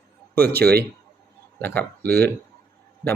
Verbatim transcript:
เพิกเฉยนะครับหรือน